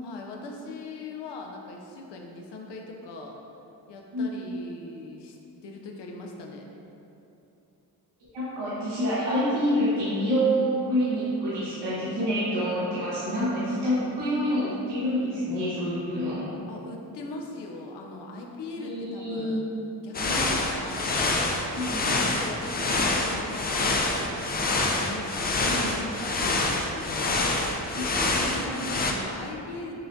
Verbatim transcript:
はい、私はなんかいっしゅうかんにに、さんかいとかやったうん。りしてる時ありましたね。なんか私は アイティー 入って美容クリニックでしかできないと思ってました。なんか自宅用にも売ってるんですね、そういうの。あ、売ってますよ。あの、アイピーエル って多え分、ー逆に、あの、うん、ちゃんと保湿してくれますよ。あの、私も試しにやったことあるんですけど、うん、あの、アイピーエル っ